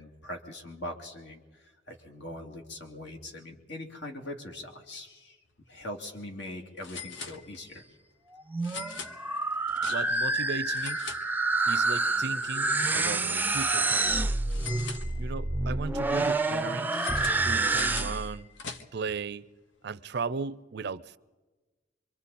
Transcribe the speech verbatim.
practice some boxing. I can go and lift some weights. I mean, any kind of exercise helps me make everything feel easier. What motivates me is like thinking about my future family. You know, I want to be a parent who can run, play, and travel without